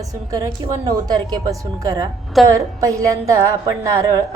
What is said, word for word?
पासून करा किंवा नऊ तारखेपासून करा. तर पहिल्यांदा आपण नारळ